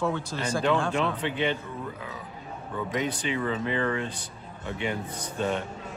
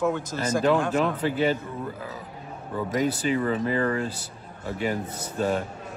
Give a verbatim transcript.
forward to the and second don't, half. And don't now. forget uh, Robesi Ramirez against uh,